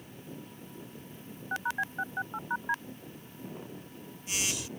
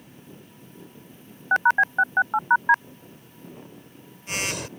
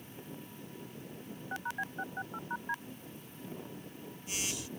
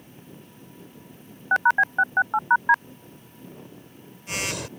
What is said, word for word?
(no speech)